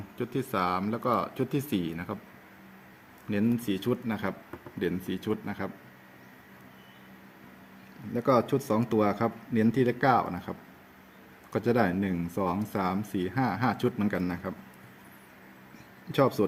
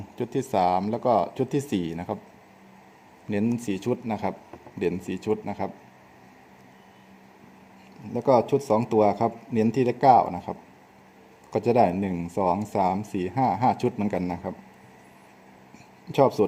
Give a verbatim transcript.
ชุดที่สามแล้วก็ชุดที่สี่นะครับเน้นสี่ชุดนะครับเด่นสี่ชุดนะครับแล้วก็ชุดสองตัวครับเน้นที่เลขเก้านะครับก็จะได้หนึ่ง สอง สาม สี่ ห้า ห้าชุดเหมือนกันนะครับชอบสูตร